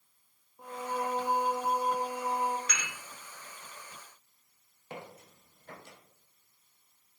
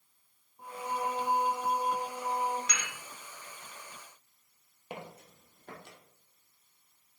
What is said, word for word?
(no speech)